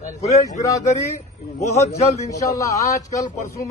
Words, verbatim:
कुरैश बिरादरी बहुत जल्द इंशाल्लाह आज कल परसों